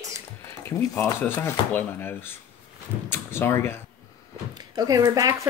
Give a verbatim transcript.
Can we pause this? I have to blow my nose. Sorry, guys. Okay, we're back for